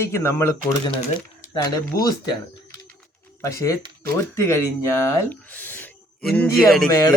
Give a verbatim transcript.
ഇതിലേക്ക് നമ്മൾ കൊടുക്കുന്നത് അതാണ് ബൂസ്റ്റാണ്. പക്ഷേ തോറ്റ് കഴിഞ്ഞാൽ ഇഞ്ചി അമ്മയുടെ